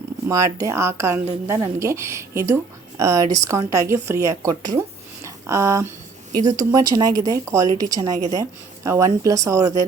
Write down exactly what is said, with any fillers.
ಮಾಡಿದೆ. ಆ ಕಾರಣದಿಂದ ನನಗೆ ಇದು ಡಿಸ್ಕೌಂಟಾಗಿ ಫ್ರೀಯಾಗಿ ಕೊಟ್ಟರು. ಇದು ತುಂಬ ಚೆನ್ನಾಗಿದೆ, ಕ್ವಾಲಿಟಿ ಚೆನ್ನಾಗಿದೆ. ಒನ್ ಪ್ಲಸ್ ಅವ್ರದ್ದೇ